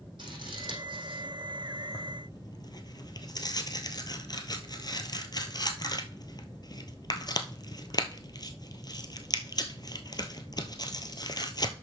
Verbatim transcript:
(no speech)